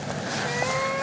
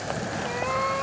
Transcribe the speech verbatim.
(no speech)